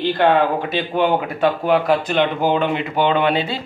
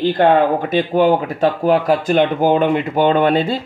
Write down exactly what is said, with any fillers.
ఇక ఒకటి ఎక్కువ ఒకటి తక్కువ ఖర్చులు అటుపోవడం ఇటుపోవడం అనేది